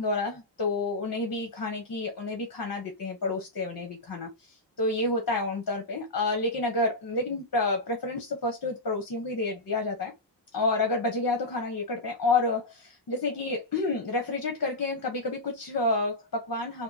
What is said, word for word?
द्वारा, तो उन्हें भी खाने की उन्हें भी खाना देते हैं, परोसते हैं उन्हें भी खाना। तो ये होता है आम तौर पे। अ, लेकिन अगर लेकिन प्र प्रेफ़रेंस तो फर्स्ट पड़ोसियों को ही दे दिया जाता है और अगर बच गया तो खाना ये करते हैं और जैसे कि रेफ्रिजरेट करके कभी-कभी कुछ अ, पकवान हम